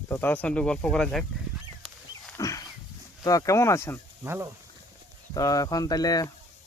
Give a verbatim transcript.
তো তাদের সঙ্গে একটু গল্প করা যাক। তো কেমন আছেন? ভালো। তো এখন তাহলে